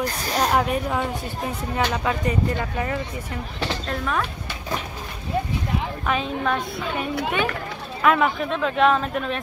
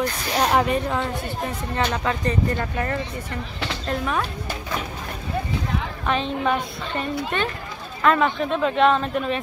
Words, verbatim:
Pues a, a ver, ahora os voy a enseñar la parte de la playa, lo que es el mar. Hay más gente. Hay más gente, pero claramente no voy a